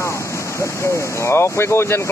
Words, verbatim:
Oke, kuwi ku nyen